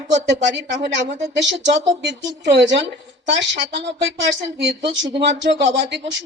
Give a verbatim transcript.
করতে পারি তাহলে আমাদের দেশে যত বিদ্যুৎ প্রয়োজন তার সাতানব্বই পার্সেন্ট বিদ্যুৎ শুধুমাত্র গবাদি পশু